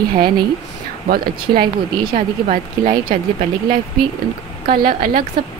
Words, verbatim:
है नहीं। बहुत अच्छी लाइफ होती है शादी के बाद की लाइफ, शादी से पहले की लाइफ भी का अलग अलग सब